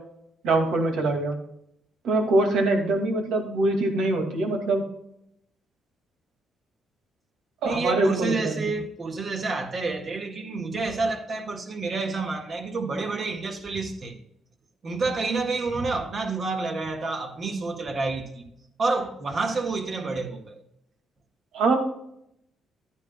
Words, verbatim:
Downfall में चला गया। तो कोर्स है ना एकदम ही मतलब बुरी चीज़ नहीं होती है, मतलब नहीं, ये हमारे ऊपर कोर्सेज होता ऐसे है। कोर्सेज ऐसे आते रहते हैं, लेकिन मुझे ऐसा लगता है पर्सनली, मेरा ऐसा मानना है कि जो बड़े बड़े इंडस्ट्रियलिस्ट थे उनका कहीं ना कहीं उन्होंने अपना दिमाग लगाया था, अपनी सोच लगाई थी, और वहां से वो इतने बड़े हो गए। हाँ,